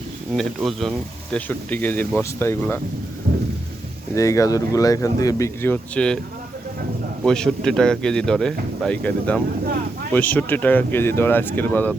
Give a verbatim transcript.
Net ওজন তেষট্টি কেজির বস্তা এগুলা। যে এই গাজরগুলা এখান থেকে বিক্রি হচ্ছে পঁয়ষট্টি টাকা কেজি দরে, পাইকারি দাম পঁয়ষট্টি টাকা কেজি দরে আজকের বাজার।